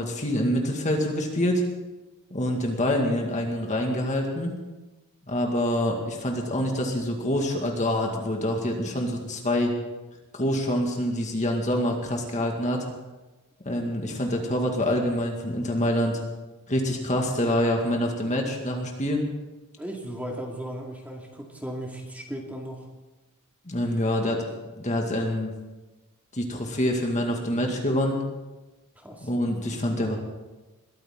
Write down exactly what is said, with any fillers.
Hat viel im Mittelfeld so gespielt und den Ball in ihren eigenen Reihen gehalten. Aber ich fand jetzt auch nicht, dass sie so groß, also hat wohl doch, die hatten schon so zwei Großchancen, die sie Jan Sommer krass gehalten hat. Ähm, ich fand, der Torwart war allgemein von Inter Mailand richtig krass. Der war ja auch Man of the Match nach dem Spiel. Echt? So weit, aber so lange habe ich gar nicht geguckt, das war mir viel zu spät dann noch. Ähm, ja, der hat, der hat ähm, die Trophäe für Man of the Match gewonnen. Krass. Und ich fand, der war